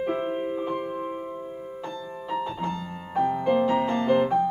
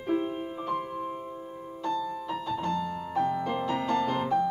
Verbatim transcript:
(no speech)